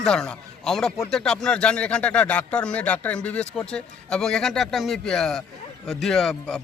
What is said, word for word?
ধারণা আমরা প্রত্যেকটা আপনারা জানেন এখানটা একটা ডাক্তার মেয়ে ডাক্তার এমবিবিএস করছে এবং এখানটা একটা মেয়ে